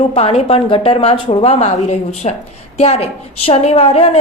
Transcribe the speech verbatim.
પાણી પણ ગટરમાં છોડવામાં આવી રહ્યું છે. ત્યારે શનિવારે અને